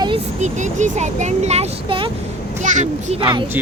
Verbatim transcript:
तिथे जी second last आहे ती आमची गाडी.